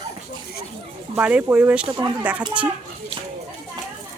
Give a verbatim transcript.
বাড়ির পরিবেশটা তোমাদের দেখাচ্ছি।